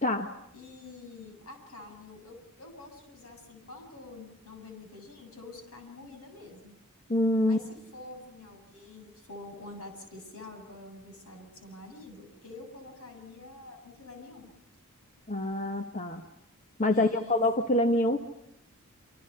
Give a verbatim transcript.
Tá. E a carne, eu, eu gosto de usar assim, quando não vem muita gente, eu uso carne moída mesmo. Hum, Mas se for vir alguém, for uma data especial, igual é o aniversário do seu marido, eu colocaria um filé mignon. ah, tá. Mas aí eu coloco o filé mignon